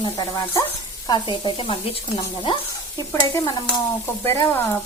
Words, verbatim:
తర్వాత కాసేపు అయితే మగ్గించుకున్నాం కదా. ఇప్పుడైతే మనము కొబ్బరి